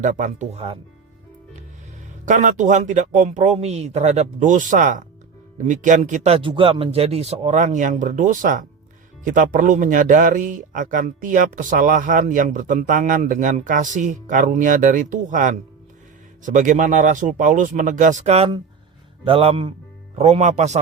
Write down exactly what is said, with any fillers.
hadapan Tuhan. Karena Tuhan tidak kompromi terhadap dosa, demikian kita juga menjadi seorang yang berdosa. Kita perlu menyadari akan tiap kesalahan yang bertentangan dengan kasih karunia dari Tuhan. Sebagaimana Rasul Paulus menegaskan dalam Roma pasal